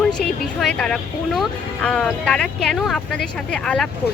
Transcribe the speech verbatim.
সেই বিষয়ে তারা কোনো তারা কেন আপনাদের সাথে আলাপ করছে